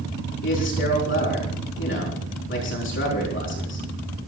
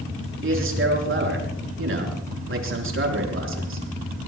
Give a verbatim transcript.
He is a sterile flower, you know, like some strawberry blossoms.